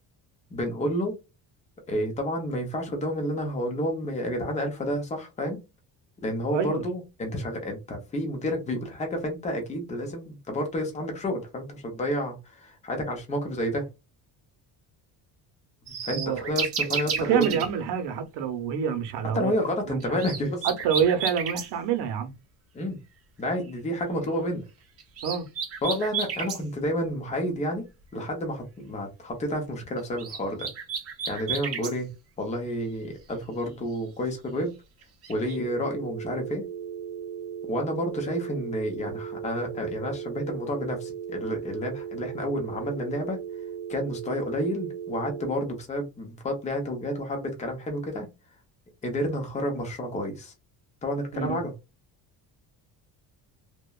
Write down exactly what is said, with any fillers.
بنقول له إيه، طبعا ما ينفعش قدامهم اللي انا هقول لهم يا جدعان الف ده صح، فاهم؟ لان هو ايوه. برضو انت شغال، انت في مديرك بيقول حاجه، فانت اكيد لازم انت برضو يصنع عندك شغل، فانت مش هتضيع حياتك عشان موقف زي ده. فانت هو تقنعني يا اسطى، تقنعني يا اسطى ما تعمل يا بقول. عم الحاجه حتى لو هي مش على حتى لو هي هواك، غلط، لو انت مش عاجبك، مالك يا اسطى؟ حتى لو هي فعلا وحشه اعملها يا عم. امم ده عادي، دي, دي حاجه مطلوبه منك. اه. فوالله انا انا كنت دايما محايد يعني، لحد ما حط... ما اتحطيت في مشكله بسبب الحوار ده. يعني دايما بقول ايه والله، الف برضو كويس في الويب وليه رأي ومش عارف ايه. وانا برضو شايف ان يعني انا يعني انا شبهت الموضوع بنفسي، اللي, اللي اللي احنا اول ما عملنا اللعبه كان مستواي قليل، وقعدت برضو بسبب فضل يعني توجيهات وحبه كلام حلو كده قدرنا نخرج مشروع كويس. طبعا الكلام امم. عجب.